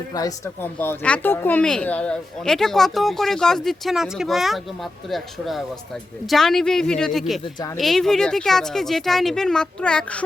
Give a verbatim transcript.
প্রাইসটা কম পাওয়া যায় এত কমে। এটা কত করে গজ দিচ্ছেন আজকে ভাইয়া? মাত্র একশো টাকা গজ থাকবে। যা নিবে এই ভিডিও থেকে, এই ভিডিও থেকে আজকে যেটা নেবেন মাত্র একশো